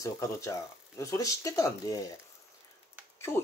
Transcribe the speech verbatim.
そう、加トちゃん。それ知ってたんで、今日